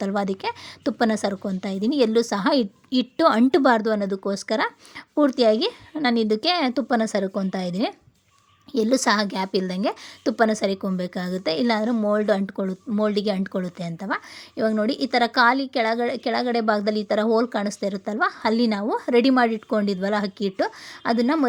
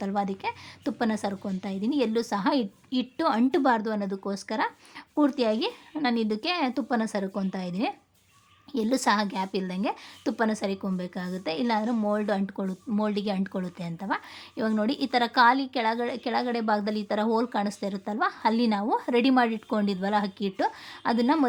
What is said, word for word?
ಆಗುತ್ತಲ್ವ, ಅದಕ್ಕೆ ತುಪ್ಪನ ಸರ್ಕೊತಾ ಇದ್ದೀನಿ. ಎಲ್ಲೂ ಸಹ ಹಿಟ್ಟು ಅಂಟಬಾರ್ದು ಅನ್ನೋದಕ್ಕೋಸ್ಕರ ಪೂರ್ತಿಯಾಗಿ ನಾನು ಇದಕ್ಕೆ ತುಪ್ಪನ ಸರ್ಕೊತಾ ಇದ್ದೀನಿ. ಎಲ್ಲೂ ಸಹ ಗ್ಯಾಪ್ ಇಲ್ದಂಗೆ ತುಪ್ಪನ ಸರಿಕೊಬೇಕಾಗುತ್ತೆ, ಇಲ್ಲಾಂದರೆ ಮೋಲ್ಡ್ ಅಂಟ್ಕೊಳ್ಳು ಮೋಲ್ಡಿಗೆ ಅಂಟ್ಕೊಳ್ಳುತ್ತೆ ಅಂತವ. ಇವಾಗ ನೋಡಿ ಈ ಥರ ಖಾಲಿ ಕೆಳಗಡೆ ಕೆಳಗಡೆ ಭಾಗದಲ್ಲಿ ಈ ಥರ ಹೋಲ್ ಕಾಣಿಸ್ತಾ ಇರುತ್ತಲ್ವ, ಅಲ್ಲಿ ನಾವು ರೆಡಿ ಮಾಡಿ ಇಟ್ಕೊಂಡಿದ್ವಲ್ಲ ಅಕ್ಕಿ ಹಿಟ್ಟು, ಅದನ್ನು